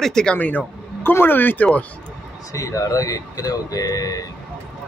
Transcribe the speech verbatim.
este camino. ¿Cómo lo viviste vos? Sí, la verdad que creo que